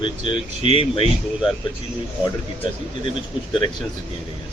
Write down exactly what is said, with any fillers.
ਵਿੱਚ ਛੇ ਮਈ ਦੋ ਹਜ਼ਾਰ ਪੱਚੀ ਨੂੰ ਆਰਡਰ ਕੀਤਾ ਸੀ, ਜਿਹਦੇ ਵਿੱਚ ਕੁਝ ਡਾਇਰੈਕਸ਼ਨਸ ਦਿੱਤੀਆਂ ਗਈਆਂ।